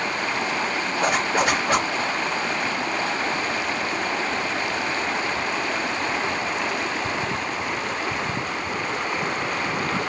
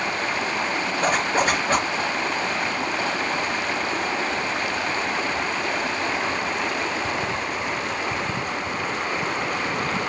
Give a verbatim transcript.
(no speech)